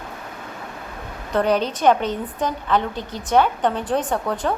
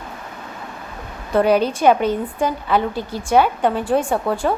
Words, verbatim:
તો રેડી છે આપણી ઇન્સ્ટન્ટ આલુ ટિક્કી ચાટ, તમે જોઈ શકો છો.